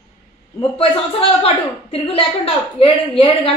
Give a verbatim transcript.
ముప్పై సంవత్సరాల పాటు తిరుగు లేకుండా ఏడు ఏడు